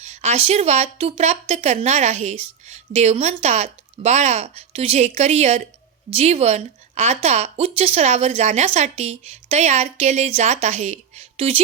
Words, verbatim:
आशीर्वाद तू प्राप्त करणार आहेस. देव म्हणतात, बाळा, तुझे करिअर जीवन आता उच्च स्तरावर जाण्यासाठी तयार केले जात आहे. तुझी